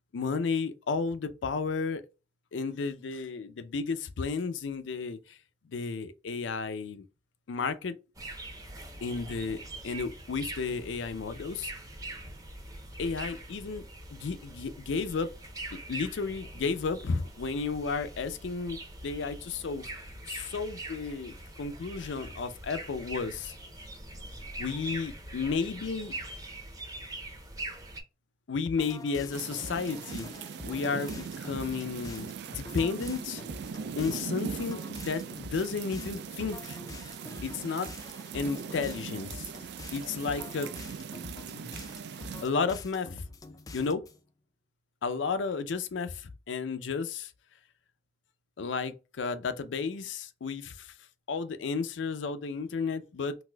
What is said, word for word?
money, all the power, and the the, the biggest plans in the the A I market, in the and with the A I models. A I even gi- gi- gave up, literally gave up when you are asking the A I to solve. So the conclusion of Apple was, we maybe we maybe as a society we are becoming dependent on something that doesn't even think. It's not an intelligence. It's like a, a lot of math, you know, a lot of just math and just like a database with all the answers, all the internet, but